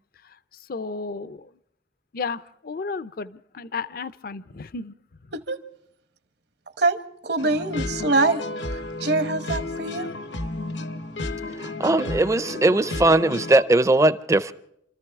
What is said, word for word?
So, yeah, overall good and I I had fun. Okay, cool beans. Nice. Jared, how's that for you? Um, it was it was fun. It was de- it was a lot different